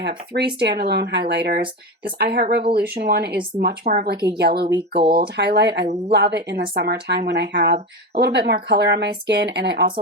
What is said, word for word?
I have three standalone highlighters. This I Heart Revolution one is much more of like a yellowy gold highlight. I love it in the summertime when I have a little bit more color on my skin, and I also